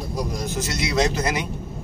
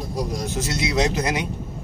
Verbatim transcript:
सुशील जी की वाइफ तो है नहीं।